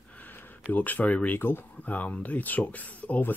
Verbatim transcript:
who looks very regal, and he took th over